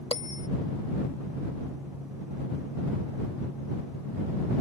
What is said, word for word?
(no speech)